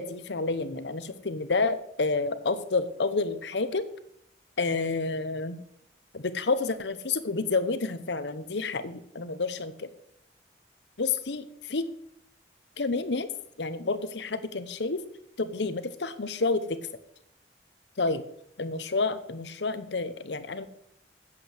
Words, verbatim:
دي فعليا، يعني انا شفت ان ده آه، افضل افضل حاجه آه، بتحافظ على فلوسك وبتزودها فعلا، دي حقيقة انا ما اقدرش انكر. بصي في كمان ناس، يعني برضو في حد كان شايف طب ليه ما تفتح مشروع وتكسب؟ طيب المشروع المشروع انت يعني انا